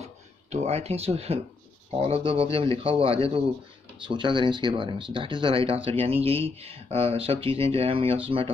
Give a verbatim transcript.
तो I think so all of the above जब लिखा हुआ आ जाए तो सोचा करें इसके बारे में। So that is the right answer, यानी यही uh, सब चीज़ें जो है मियोसिस में